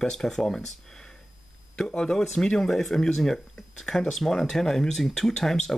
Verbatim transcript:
best performance. Although it's medium wave, I'm using a kind of small antenna. I'm using two times a